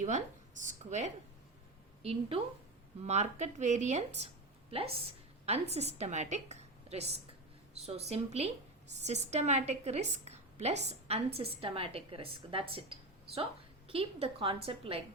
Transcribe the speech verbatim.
one square into market variance plus unsystematic risk. So simply systematic risk plus unsystematic risk. That's it. So keep the concept like